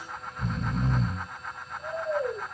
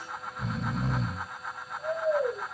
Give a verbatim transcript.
(no speech)